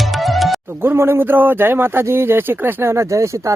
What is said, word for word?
તો good morning મિત્રો, જય માતાજી, જય શ્રી કૃષ્ણ અને જય સીતારામ।